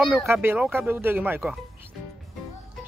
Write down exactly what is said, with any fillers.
Olha o meu cabelo, olha o cabelo dele, Maico, ó.